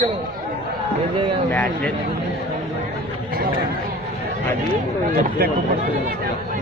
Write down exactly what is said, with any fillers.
That's it.